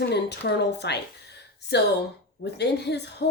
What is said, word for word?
an internal fight. So within his home